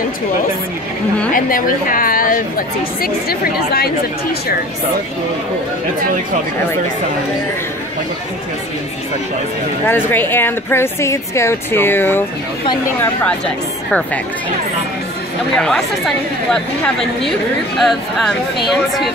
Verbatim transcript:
tools. Mm-hmm. And then we have, let's see, six different designs of t-shirts. That's really cool. It's really cool because like there's some, like with P T S D and some sexualized behavior. That is great. And the proceeds go to funding our projects. Perfect. And we are also signing people up. We have a new group of um, fans who have